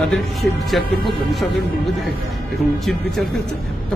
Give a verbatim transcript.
তাদেরকে সে বিচার করবো, জনসাধারণ বলবে যে এখন উচিত বিচার হয়েছে।